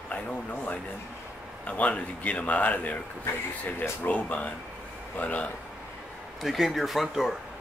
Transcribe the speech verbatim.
I don't know. I didn't. I wanted to get him out of there because I just had that robe on. But uh, they came to your front door.